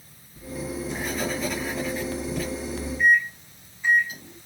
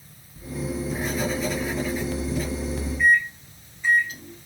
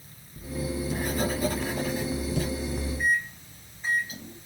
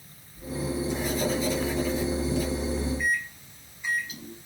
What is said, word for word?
(no speech)